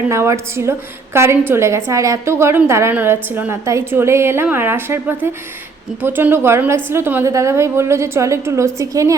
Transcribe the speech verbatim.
নেওয়ার ছিল, কারেন্ট চলে গেছে। আর এত গরম দাঁড়ানো যাচ্ছিল না, তাই চলে এলাম। আর আসার পথে প্রচণ্ড গরম লাগছিল, তোমাদের দাদাভাই বললো যে চলো একটু লস্যি খেয়ে নিই।